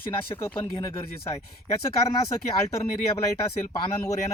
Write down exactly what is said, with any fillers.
बुरशीनाशकं पण घेणं गरजेचं आहे. याचं कारण असं की अल्टरनेरिया ब्लाइट असेल, पानांवर येणार